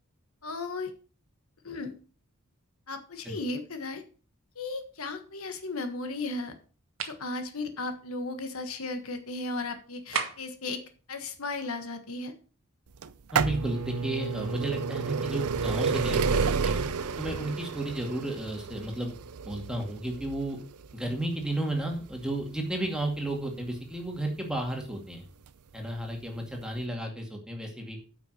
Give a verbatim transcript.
अ, आप मुझे जी। ये बताएँ कि क्या कोई ऐसी मेमोरी है जो आज भी आप लोगों के साथ शेयर करते हैं और आपके फेस पे एक स्माइल आ जाती है? हाँ, बिल्कुल। देखिए अ, मुझे लगता है ना कि जो गाँव से बिलॉन्ग करते थे, तो मैं उनकी स्टोरी ज़रूर अ, से मतलब बोलता हूँ क्योंकि वो गर्मी के दिनों में ना जो जितने भी गाँव के लोग होते हैं बेसिकली वो घर के बाहर सोते हैं, है ना? हालाँकि अब मच्छरदानी लगा के सोते हैं वैसे भी।